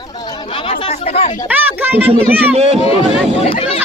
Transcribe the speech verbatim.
Koşun koşun.